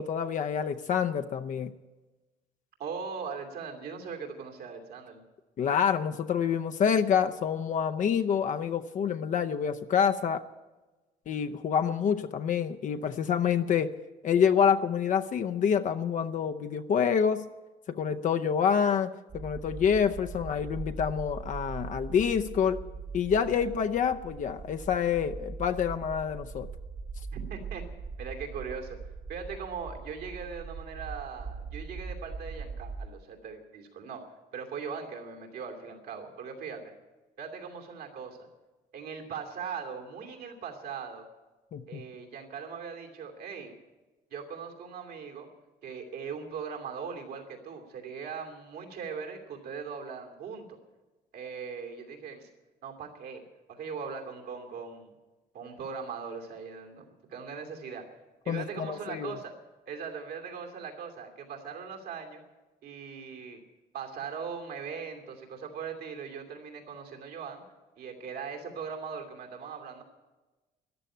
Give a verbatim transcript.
todavía hay Alexander también. Oh, Alexander, yo no sabía que tú conocías a Alexander. Claro, nosotros vivimos cerca, somos amigos, amigos full, en verdad. Yo voy a su casa y jugamos mucho también. Y precisamente él llegó a la comunidad así. Un día estábamos jugando videojuegos, se conectó Joan, se conectó Jefferson, ahí lo invitamos a- al Discord. Y ya de ahí para allá, pues ya, esa es parte de la manada de nosotros. Mira qué curioso. Fíjate cómo yo llegué de una manera, yo llegué de parte de Giancarlo, este Discord, no, pero fue Joan que me metió al fin y al cabo, porque fíjate, fíjate cómo son las cosas. En el pasado, muy en el pasado, eh, Giancarlo me había dicho, hey, yo conozco un amigo que es un programador igual que tú, sería muy chévere que ustedes dos hablaran juntos. Eh, y yo dije, no, ¿para qué? ¿Para qué yo voy a hablar con, con, con, con un programador? O sea, yo no tengo necesidad. Y Con fíjate cómo son las desconocidos. cosas. Exacto, fíjate cómo son las cosas. Que pasaron los años y pasaron eventos y cosas por el estilo. Y yo terminé conociendo a Joan. Y es que era ese programador que me estaban hablando.